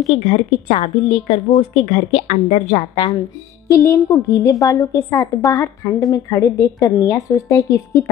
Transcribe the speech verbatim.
के घर की चाबी लेकर वो उसके घर के अंदर जाता है। किलियन को गीले बालों के साथ बाहर ठंड में खड़े देखकर निया सोचता है कि उसकी